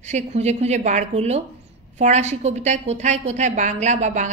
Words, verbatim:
সে খুঁজে খুঁজে বার করলো ফরাসি কবিতায় কোথায় কোথায় বাংলা বা